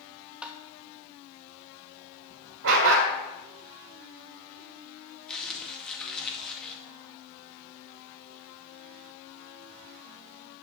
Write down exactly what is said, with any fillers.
(no speech)